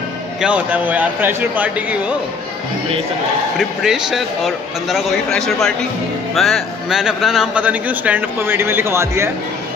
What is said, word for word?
क्या होता है वो यार फ्रेशर पार्टी की वो प्रिपरेशन और पंद्रह को भी फ्रेशर पार्टी। मैं मैंने अपना नाम पता नहीं क्यों स्टैंड अप कॉमेडी में लिखवा दिया है।